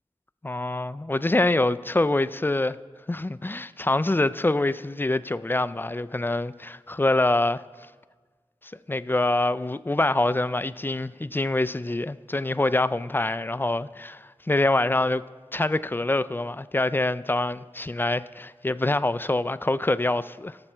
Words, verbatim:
哦，我之前有测过一次，尝试着测过一次自己的酒量吧，就可能喝了是那个五五百毫升吧，一斤一斤威士忌，珍妮获加红牌，然后那天晚上就掺着可乐喝嘛，第二天早上醒来也不太好受吧，口渴的要死。